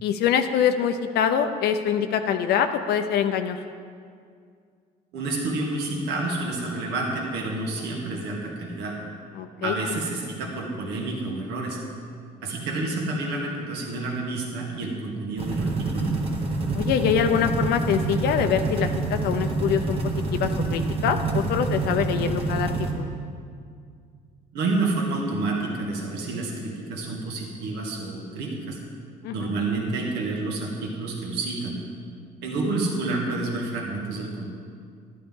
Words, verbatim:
Y si un estudio es muy citado, ¿eso indica calidad o puede ser engañoso? Un estudio muy citado suele ser relevante, pero no siempre es de alta calidad. Ok. A veces se cita por polémica o errores. Así que revisa también la reputación de la revista y el contenido del artículo. Oye, ¿y hay alguna forma sencilla de ver si las citas a un estudio son positivas o críticas o solo se sabe leyendo cada artículo? No hay una forma automática de saber si las críticas son positivas o críticas. Ujú. Normalmente hay que leer los artículos que los citan. En Google Scholar puedes ver fragmentos del contenido.